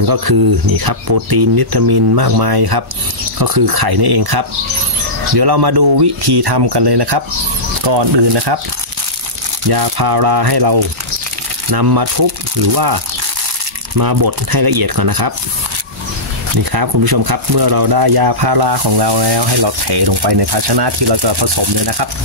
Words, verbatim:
ก็คือนี่ครับโปรตีนวิตามินมากมายครับก็คือไข่นั่นเองครับเดี๋ยวเรามาดูวิธีทำกันเลยนะครับก่อนอื่นนะครับยาพาราให้เรานำมาทุบหรือว่ามาบดให้ละเอียดก่อนนะครับนี่ครับคุณผู้ชมครับเมื่อเราได้ยาพาราของเราแล้วให้เราเทลงไปในภาชนะที่เราจะผสมเลยนะครับ